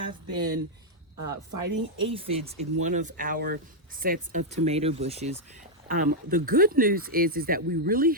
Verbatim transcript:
have been uh, fighting aphids in one of our sets of tomato bushes. Um, the good news is, is that we really